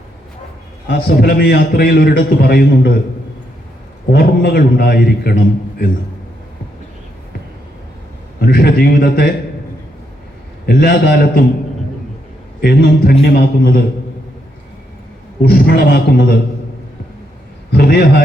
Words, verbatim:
ആ സഫലമീ യാത്രയിൽ ഒരിടത്ത് പറയുന്നുണ്ട്, ഓർമ്മകൾ ഉണ്ടായിരിക്കണം എന്ന്. മനുഷ്യ ജീവിതത്തെ എല്ലാ കാലത്തും എന്നും ധന്യമാക്കുന്നത്, ഊഷ്മളമാക്കുന്നത്, ഹൃദയ